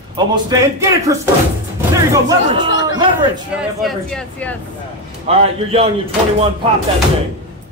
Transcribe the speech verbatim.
Almost dead. Get it, Christopher. There you go. Leverage. Oh, leverage. Yes, yes, leverage. yes, yes. All right, you're young. You're twenty-one. Pop that thing.